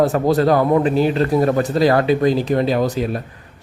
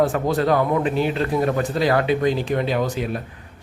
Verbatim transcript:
Suppose ஏதோ amount NEET இருக்குங்கிற பட்சத்தில் யார்கிட்டையும் போய் நிற்க வேண்டிய அவசியம் இல்லை.